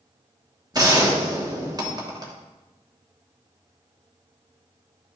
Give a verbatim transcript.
(no speech)